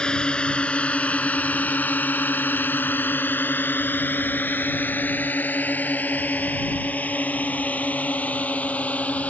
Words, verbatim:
(no speech)